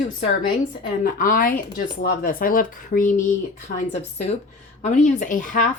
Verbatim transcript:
two servings, and I just love this. I love creamy kinds of soup. I'm going to use a half